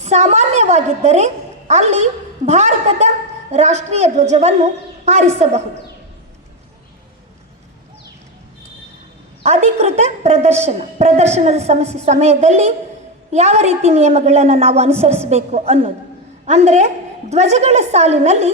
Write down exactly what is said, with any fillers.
ಸಾಮಾನ್ಯವಾಗಿದ್ದರೆ ಅಲ್ಲಿ ಭಾರತದ ರಾಷ್ಟ್ರೀಯ ಧ್ವಜವನ್ನು ಹಾರಿಸಬಹುದು. ಅಧಿಕೃತ ಪ್ರದರ್ಶನ ಪ್ರದರ್ಶನದ ಸಮಸ್ಯೆ ಸಮಯದಲ್ಲಿ ಯಾವ ರೀತಿ ನಿಯಮಗಳನ್ನು ನಾವು ಅನುಸರಿಸಬೇಕು ಅನ್ನೋದು ಅಂದರೆ ಧ್ವಜಗಳ ಸಾಲಿನಲ್ಲಿ